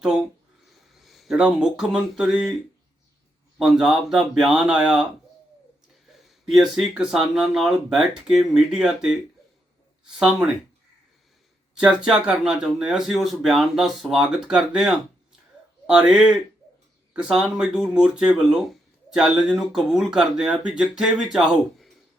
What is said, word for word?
ਤੋਂ ਜਿਹੜਾ ਮੁੱਖ ਮੰਤਰੀ ਪੰਜਾਬ ਦਾ ਬਿਆਨ ਆਇਆ ਕਿ ਅਸੀਂ ਕਿਸਾਨਾਂ ਨਾਲ ਬੈਠ ਕੇ ਮੀਡੀਆ ਤੇ ਸਾਹਮਣੇ ਚਰਚਾ ਕਰਨਾ ਚਾਹੁੰਦੇ ਹਾਂ, ਅਸੀਂ ਉਸ ਬਿਆਨ ਦਾ ਸਵਾਗਤ ਕਰਦੇ ਹਾਂ ਔਰ ਇਹ ਕਿਸਾਨ ਮਜ਼ਦੂਰ ਮੋਰਚੇ ਵੱਲੋਂ ਚੈਲੰਜ ਨੂੰ ਕਬੂਲ ਕਰਦੇ ਹਾਂ ਵੀ ਜਿੱਥੇ ਵੀ ਚਾਹੋ